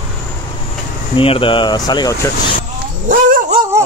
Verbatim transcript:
near the Salegaon church.